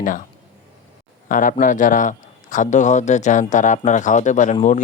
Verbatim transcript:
না। আর আপনারা যারা খাদ্য খাওয়াতে চান তারা আপনারা খাওয়াতে পারেন মুরগি